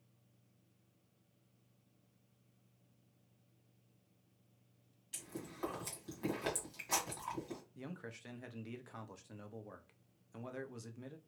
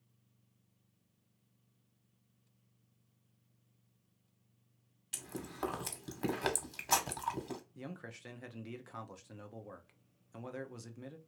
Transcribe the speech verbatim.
The young Christian had indeed accomplished a noble work, and whether it was admitted